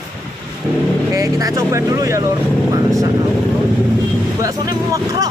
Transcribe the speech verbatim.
Oke, kita coba dulu ya lor. Masa Allah, baksonya muakrok.